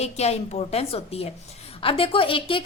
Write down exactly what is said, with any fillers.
क्या इंपॉर्टेंस होती है। अब देखो एक एक